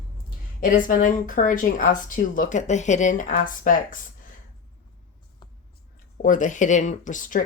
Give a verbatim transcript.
It has been encouraging us to look at the hidden aspects or the hidden restrictions